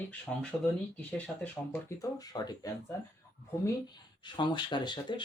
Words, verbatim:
সংশোধনী কিসের সাথে সম্পর্কিত? সঠিক অ্যান্সার, ভূমি সংস্কারের সাথে